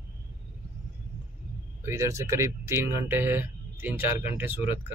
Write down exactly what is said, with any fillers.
तो इधर से करीब तीन घंटे है, तीन चार घंटे सूरत का।